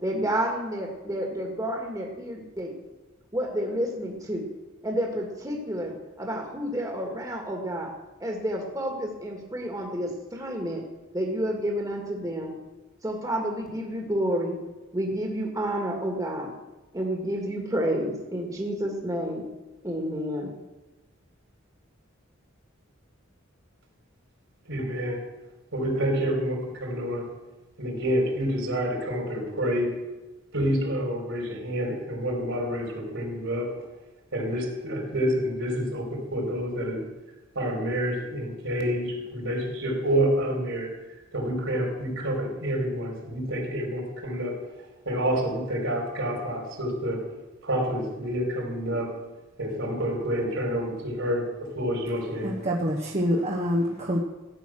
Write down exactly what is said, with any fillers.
They're guarding their, their, they're guarding their ear gate, what they're listening to. And they're particular about who they're around, oh God, as they're focused and free on the assignment that you have given unto them. So, Father, we give you glory. We give you honor, oh God, and we give you praise. In Jesus' name, amen. Amen. Well, we thank everyone for coming on. And again, if you desire to come up and pray, please uh, raise your hand, and one of the moderators will bring you up. And this, uh, this, this is open for those that are married, engaged, relationship, or unmarried. So we pray, we cover everyone. So we thank everyone for coming up. And also, we thank God, God for our sister, Prophetess Leah, coming up. And so I'm going to go ahead and turn it over to her. The floor is yours, ma'am. God bless you. Um,